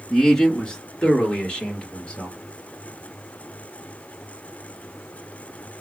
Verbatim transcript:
The agent was thoroughly ashamed of himself.